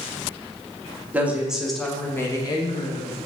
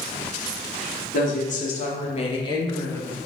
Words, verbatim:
Does he insist on remaining ignorant?